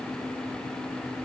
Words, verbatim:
(no speech)